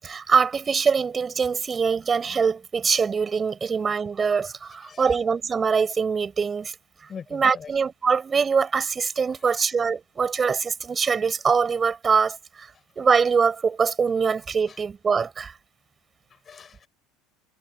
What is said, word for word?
Artificial intelligence A I can help with scheduling reminders or even summarizing meetings. Meetings, right? Imagine a world where your assistant virtual virtual assistant schedules all your tasks while you are focused only on creative work.